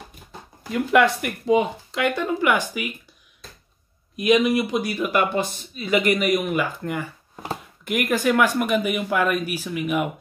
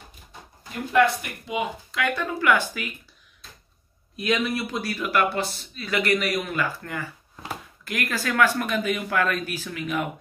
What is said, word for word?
yung plastic po, kahit anong plastic, iano nyo po dito tapos ilagay na yung lock nya. Okay, kasi mas maganda yung para hindi sumingaw.